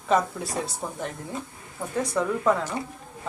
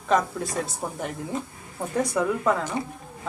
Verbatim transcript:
Car ಪುಡಿ ಸೇರಿಸ್ಕೊತಾ ಇದ್ದೀನಿ. ಮತ್ತು ಸ್ವಲ್ಪ ನಾನು